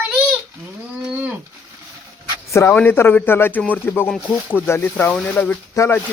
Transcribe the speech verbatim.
श्रावणी तर विठ्ठलाची मूर्ती बघून खूप खुश झाली. श्रावणीला विठ्ठलाची